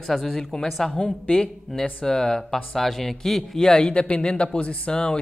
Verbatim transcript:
Às vezes ele começa a romper nessa passagem aqui, e aí dependendo da posição